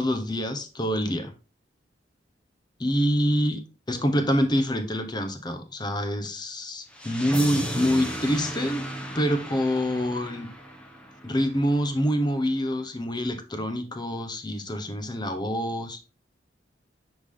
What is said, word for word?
los días, todo el día. Y es completamente diferente a lo que han sacado. O sea, es muy, muy triste, pero con ritmos muy movidos y muy electrónicos y distorsiones en la voz.